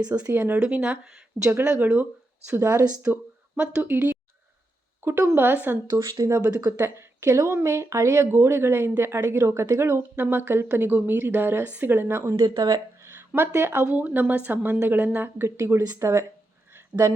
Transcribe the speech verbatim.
ಸೊಸೆಯ ನಡುವಿನ ಜಗಳಗಳು ಸುಧಾರಿಸ್ತು ಮತ್ತು ಇಡೀ ಕುಟುಂಬ ಸಂತೋಷದಿಂದ ಬದುಕುತ್ತೆ. ಕೆಲವೊಮ್ಮೆ ಹಳೆಯ ಗೋಡೆಗಳ ಹಿಂದೆ ಅಡಗಿರೋ ಕಥೆಗಳು ನಮ್ಮ ಕಲ್ಪನೆಗೂ ಮೀರಿದ ರಹಸ್ಯಗಳನ್ನು ಹೊಂದಿರ್ತವೆ ಮತ್ತು ಅವು ನಮ್ಮ ಸಂಬಂಧಗಳನ್ನು ಗಟ್ಟಿಗೊಳಿಸ್ತವೆ. ಧನ್ಯ